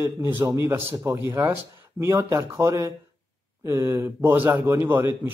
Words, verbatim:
نظامی و سپاهی هست میاد در کار بازرگانی وارد میشه.